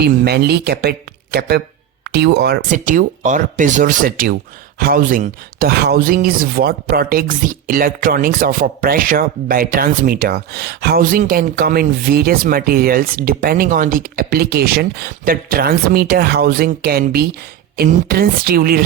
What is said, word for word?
mainly captive or passive or possessive. Housing. The housing is what protects the electronics of a pressure by transmitter. Housing can come in various materials depending on the application. The transmitter housing can be intrinsically